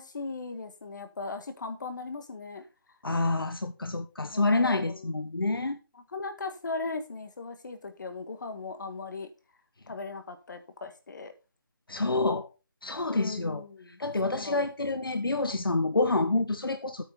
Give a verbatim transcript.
しいですね。やっぱ足パンパンになりますね。ああ、そっかそっか、座れないですもんね。なかなか座れないですね。忙しい時はもうご飯もあんまり食べれなかったりとかして。そう、そううですよ。だってん、私が行っはてるね、美容師さんもご飯ほんとそれこそ